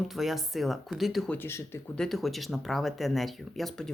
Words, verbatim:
твоя сила, куди ти хочеш іти, куди ти хочеш направити енергію. Я сподіваюся,